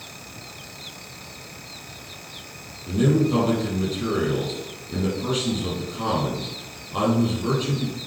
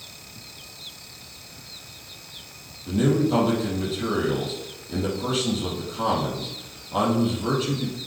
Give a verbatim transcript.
The New Republican materials in the persons of the Commons, on whose virtue